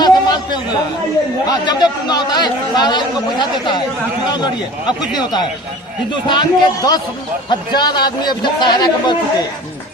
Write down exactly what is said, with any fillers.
मानते हुए हाँ, जब जब चुनाव होता है सारा उनको पैसा देता है चुनाव लड़िए, अब कुछ नहीं होता है। हिंदुस्तान के दस हजार आदमी अभी तक सहारा के मर चुके हैं।